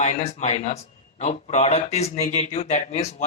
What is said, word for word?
minus minus. Now product is negative, that means